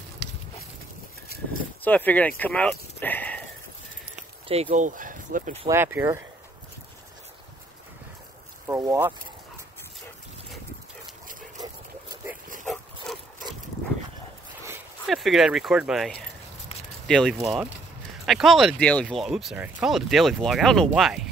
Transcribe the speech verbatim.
So I figured I'd come out, take old Flip and Flap here for a walk. I figured I'd record my daily vlog. I call it a daily vlog. Oops, sorry. I call it a daily vlog. I don't know why.